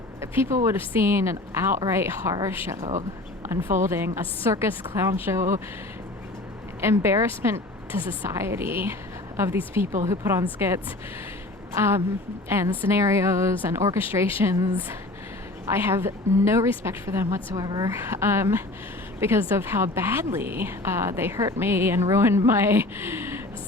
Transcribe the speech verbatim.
People would have seen an outright horror show unfolding, a circus clown show, embarrassment to society of these people who put on skits um, and scenarios and orchestrations. I have no respect for them whatsoever um, because of how badly uh, they hurt me and ruined my